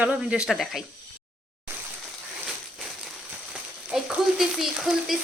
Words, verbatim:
চলো আমি ড্রেসটা দেখাই। এই খুলতেছি খুলতেছি